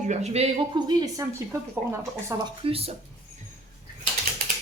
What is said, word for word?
Je vais recouvrir ici un petit peu pour en, en savoir plus.